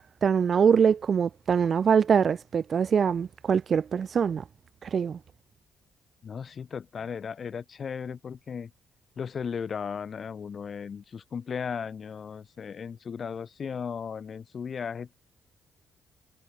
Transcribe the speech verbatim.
tan una burla y como tan una falta de respeto hacia cualquier persona, creo. No, sí, total, era, era chévere porque lo celebraban a uno en sus cumpleaños, eh, en su graduación, en su viaje.